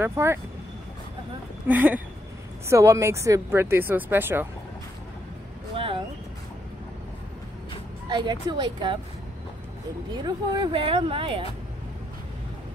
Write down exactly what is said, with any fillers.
Airport? Uh-huh. So what makes your birthday so special? Well, I get to wake up in beautiful Riviera Maya